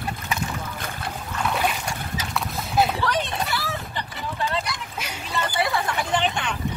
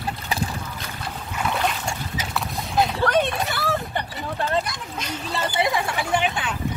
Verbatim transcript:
Uy, no! Ano talaga? Nagigilaw sa'yo, sasakali na kita.